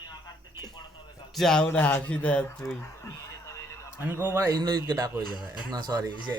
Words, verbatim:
যা ওরা হাসি দেয় তুই আমি কোবরা ইংরেজিতে ডাক হয়ে যাবে না সরি